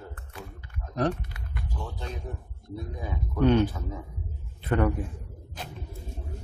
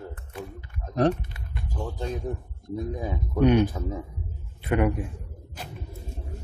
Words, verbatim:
어? 저쪽에도 있는데 그걸 못 찾네. 그러게.